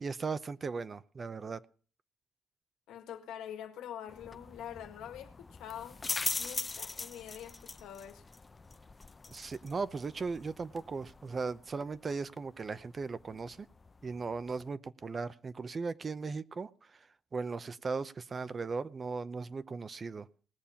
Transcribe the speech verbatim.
y está bastante bueno, la verdad. Bueno, tocará ir a probarlo. La verdad no lo había escuchado. Nunca en mi vida había escuchado eso. Sí, no, pues de hecho yo tampoco, o sea, solamente ahí es como que la gente lo conoce y no, no es muy popular. Inclusive aquí en México o en los estados que están alrededor no, no es muy conocido.